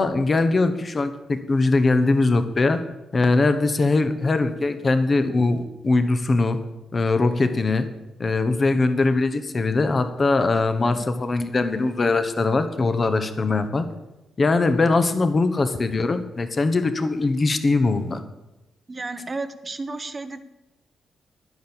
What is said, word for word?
Gel gör ki şu anki teknolojide geldiğimiz noktaya e, neredeyse her, her ülke kendi u- uydusunu, e, roketini e, uzaya gönderebilecek seviyede. Hatta e, Mars'a falan giden bile uzay araçları var ki orada araştırma yapan. Yani ben aslında bunu kastediyorum. E, sence de çok ilginç değil mi bunlar? Yani evet, şimdi o şeyde